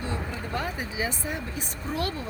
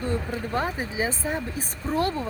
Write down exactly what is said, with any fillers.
придбати для себе і спробувати.